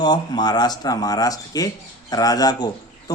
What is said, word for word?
Of Maharashtra, Maharashtra के राजा को।